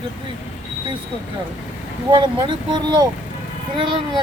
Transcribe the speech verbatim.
చెప్పి తీసుకొచ్చారు. ఇవాళ మణిపూర్లో స్త్రీలను